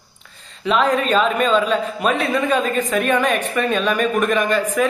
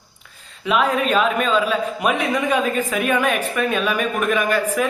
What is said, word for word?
Lawyer யாருமே வரல. மல்லி இன்னனுக்கு அதுக்கு சரியான எக்ஸ்பிளைன் எல்லாமே கொடுக்குறாங்க. சரி